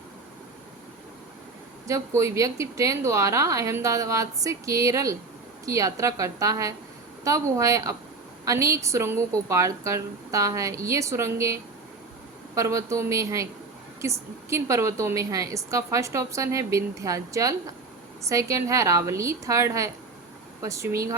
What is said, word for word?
जब कोई व्यक्ति ट्रेन द्वारा अहमदाबाद से केरल की यात्रा करता है तब वह अनेक सुरंगों को पार करता है। ये सुरंगें पर्वतों में हैं। किस किन पर्वतों में हैं? इसका फर्स्ट ऑप्शन है विंध्याचल, सेकंड है अरावली, थर्ड है पश्चिमी घाट।